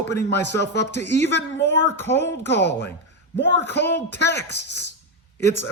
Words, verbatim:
opening myself up to even more cold calling, more cold texts. It's